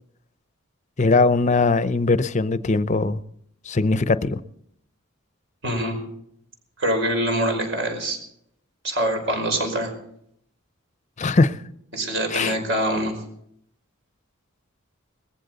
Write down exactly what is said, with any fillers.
Era una inversión de tiempo significativa. Ujú. Creo que la moraleja es saber cuándo soltar. Eso ya depende de cada uno.